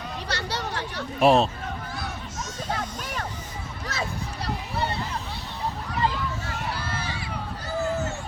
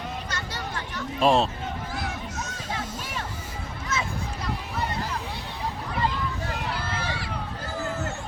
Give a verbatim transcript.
어.